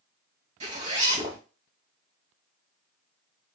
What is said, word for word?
(no speech)